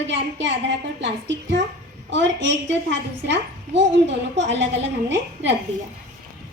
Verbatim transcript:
ज्ञान के आधार पर प्लास्टिक था और एक जो था दूसरा वो उन दोनों को अलग अलग हमने रख दिया।